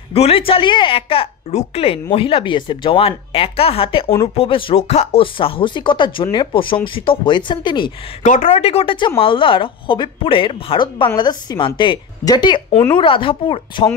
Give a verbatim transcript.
গুলি চালিয়ে একা রুখলেন মহিলা বিএসএফ জওয়ান। একা হাতে অনুপ্রবেশ রক্ষা ও সাহসিকতার জন্য প্রশংসিত হয়েছেন তিনি। ঘটনাটি ঘটেছে মালদার হবিবপুরের ভারত বাংলাদেশ সীমান্তে, যেটি অনুরাধাপুর